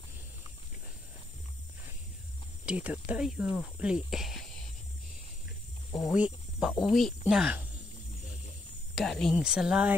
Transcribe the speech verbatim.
Dito tayo uli. Uwi, pauwi na. Galing sa live.